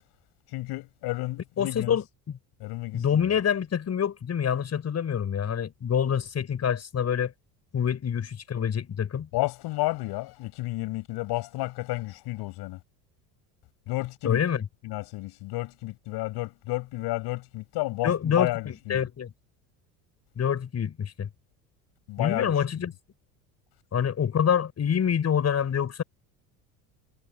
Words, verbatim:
Çünkü Aaron O Wiggins, sezon Aaron Wiggins domine eden bir takım yoktu değil mi? Yanlış hatırlamıyorum ya. Hani Golden State'in karşısına böyle kuvvetli güçlü çıkabilecek bir takım. Boston vardı ya iki bin yirmi ikide. Boston hakikaten güçlüydü o sene. dört iki Öyle bitti mi? final serisi. dört iki bitti veya dört dört bir veya dört iki bitti ama Boston dört bayağı iki bitti. güçlüydü. Evet, evet. dört iki bitmişti. Bayağı Bilmiyorum güçlüydü. açıkçası. Hani o kadar iyi miydi o dönemde yoksa